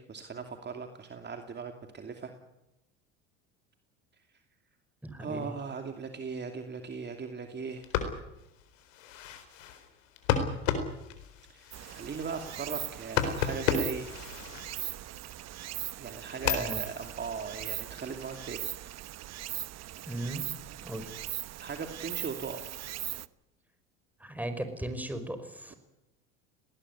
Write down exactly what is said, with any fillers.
بس خلينا افكر لك عشان انا عارف دماغك متكلفة. حبيبي. اه اجيب لك ايه اجيب لك ايه اجيب لك ايه خليني بقى افكر لك في حاجة كده ايه، يعني حاجة اه يعني تخلي دماغك تقف. امم قول. حاجة بتمشي وتقف. حاجة بتمشي وتقف.